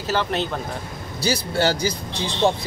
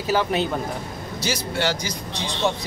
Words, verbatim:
खिलाफ नहीं बनता। जिस जिस चीज़ को आप